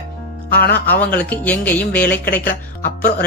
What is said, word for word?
ஆனா அவங்களுக்கு எங்கேயும் வேலை கிடைக்கல. அப்புறம்